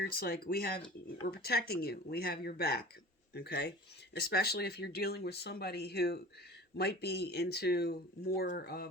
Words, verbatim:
It's like we have, we're protecting you. We have your back, okay? Especially if you're dealing with somebody who might be into more of